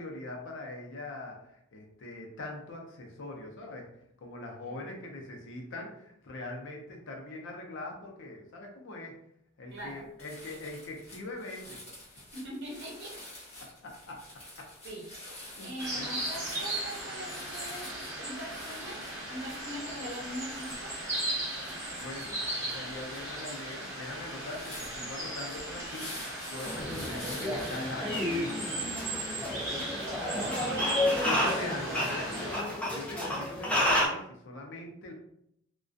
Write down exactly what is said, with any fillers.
prioridad para ella este, tanto accesorio, ¿sabes? Como las jóvenes que necesitan realmente estar bien arregladas porque, ¿sabes cómo es? El, claro. que, el, que, el que exhibe vende. Sí. Bueno, sería bien para mí. Déjame notar que se estoy anotando por aquí. Solamente el